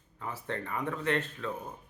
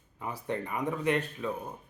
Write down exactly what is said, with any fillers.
నమస్తే అండి. ఆంధ్రప్రదేశ్లో